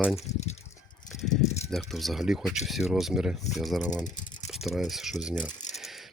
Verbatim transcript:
Дехто взагалі хоче всі розміри. Я зараз вам постараюся щось зняти.